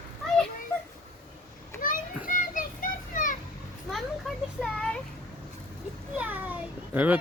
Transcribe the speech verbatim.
Hayır. Maymunlar dikkat mi? Maymun kardeşler. Gittiler. Evet